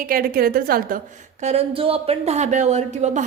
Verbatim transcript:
एक ॲड केलं तर चालतं, कारण जो आपण ढाब्यावर किंवा